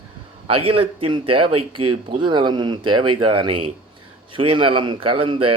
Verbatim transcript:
அகிலத்தின் தேவைக்கு பொதுநலமும் தேவைதானே. சுயநலம் கலந்த